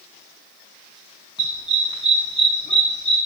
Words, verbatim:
(no speech)